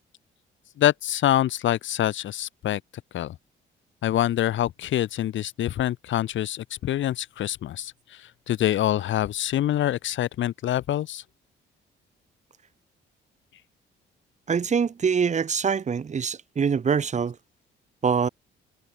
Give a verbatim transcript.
That sounds like such a spectacle. I wonder how kids in these different countries experience Christmas. Do they all have similar excitement levels? I think the excitement is universal, but